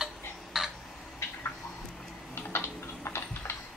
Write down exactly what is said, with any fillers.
(no speech)